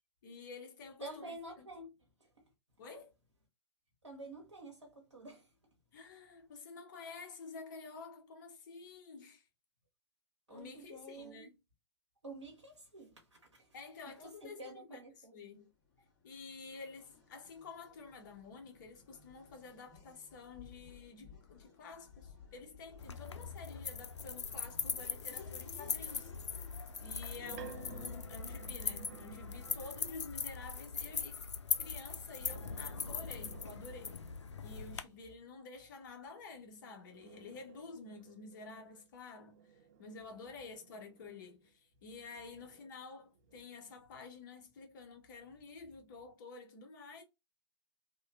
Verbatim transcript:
E eles têm o costume... Também não tem. Oi? Também não tem essa cultura. Você não conhece o Zé Carioca? Como assim? O Pois Mickey sim, é. né? O Mickey sim. É, então, é todo Impossível desenho não animado conhecer. isso. E eles, assim como a Turma da Mônica, eles costumam fazer adaptação de, de, de clássicos. Eles têm, tem toda uma série de adaptando clássicos da literatura em quadrinhos. E é um, é um gibi, né? É um gibi todo de Os Miseráveis. E, e criança, e eu adorei, eu adorei. E o gibi, ele não deixa nada alegre, sabe? Ele, ele reduz muito Os Miseráveis, claro. Mas eu adorei a história que eu li. E aí, no final, tem essa página explicando que era um livro do autor e tudo mais.